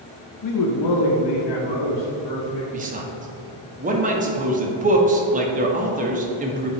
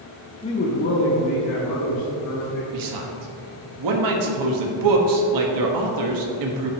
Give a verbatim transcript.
We would willingly have others impersonate. Besides, one might suppose that books, like their authors, improve